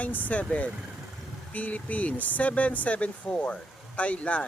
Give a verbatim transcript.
nine seven, Philippines. Seven seven four, Thailand.